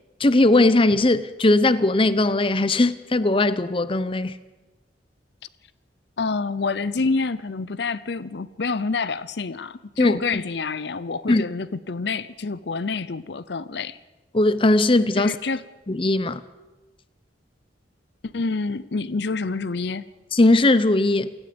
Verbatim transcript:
就可以问一下，你是觉得在国内更累，还是在国外读博更累？嗯，我的经验可能不代不不没有什么代表性啊。就我嗯个人经验而言，我会觉嗯，得这个读内就是国内读博更累。我呃是比较形就是这，式主义嘛，嗯，你你说什么主意？形式主义。